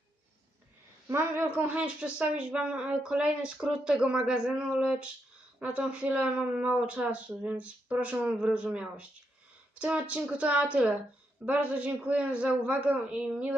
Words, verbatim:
Mam wielką chęć przedstawić Wam kolejny skrót tego magazynu, lecz na tą chwilę mam mało czasu, więc proszę o wyrozumiałość. W tym odcinku to na tyle. Bardzo dziękuję za uwagę i miłe